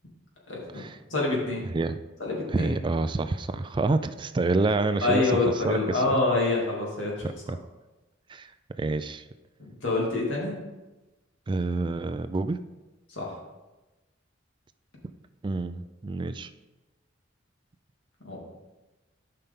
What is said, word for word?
يعني هي اه صح صح خلاص انت بتستغلها يعني عشان بس أيوه تخسرك استغل، السؤال. اه هي خلاص هي تشوت صح. ماشي. انت قلت ايه تاني؟ آه بوبي. مم. ماشي. صح.